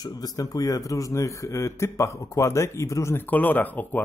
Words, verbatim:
występuje w różnych typach okładek i w różnych kolorach okładek.